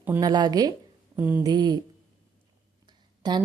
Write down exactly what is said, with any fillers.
ఉన్నలాగే ఉంది.